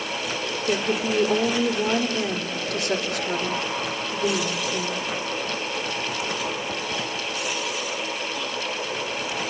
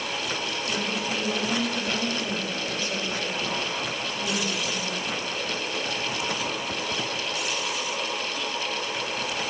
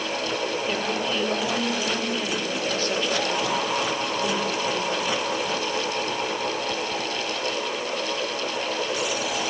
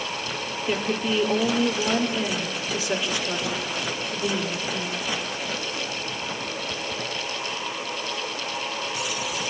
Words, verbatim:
There could be only one thing except for God. Please.